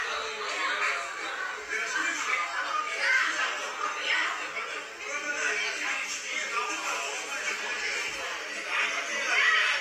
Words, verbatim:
(no speech)